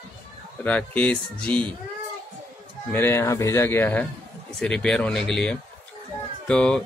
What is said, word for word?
राकेश जी मेरे यहाँ भेजा गया है इसे रिपेयर होने के लिए। तो